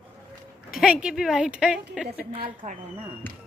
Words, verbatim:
टैंकी भी वाइट है, जैसे नाल खड़ा है ना।